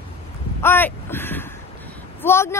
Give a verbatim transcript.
All right, vlog number